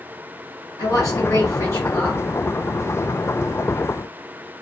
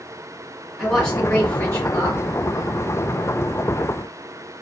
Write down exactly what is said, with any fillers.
I watched The Great French Club.